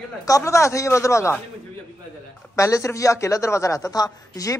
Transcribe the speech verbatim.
कब लगाया था ये दरवाजा? पहले सिर्फ ये अकेला दरवाजा रहता था, ये